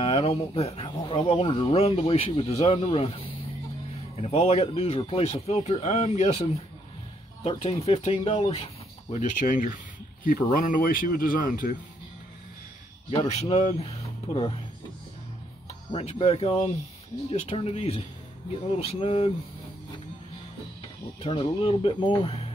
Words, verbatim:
I don't want that. I want, I want her to run the way she was designed to run. And if all I got to do is replace a filter, I'm guessing thirteen, fifteen dollars. We'll just change her. Keep her running the way she was designed to. Got her snug. Put our wrench back on and just turn it easy. Getting a little snug. We'll turn it a little bit more.